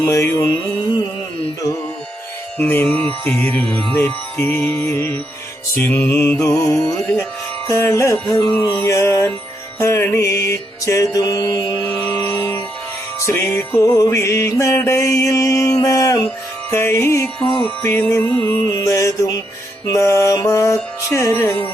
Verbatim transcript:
ുണ്ടോ നിൻ തിരുനെറ്റിയിൽ സിന്ദൂര കളഭം ഞാൻ അണിയിച്ചതും ശ്രീകോവിൽ നടയിൽ നാം കൈകൂപ്പി നിന്നതും നാമാക്ഷരം